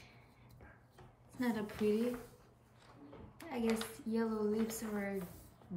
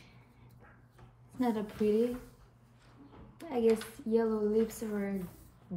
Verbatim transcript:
Isn't that pretty? I guess yellow lips or